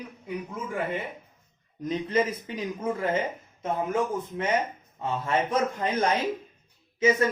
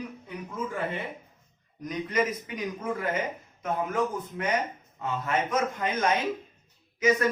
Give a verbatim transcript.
include रहे, nuclear spin include रहे, तो हम लोग उसमें हाइपर फाइन लाइन कैसे